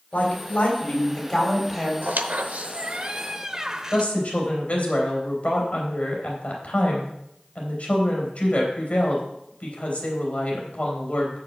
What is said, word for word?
Like lightning, a gallant pair prosperous. Thus the children of Israel were brought under at that time, and the children of Judah prevailed, because they relied upon the Lord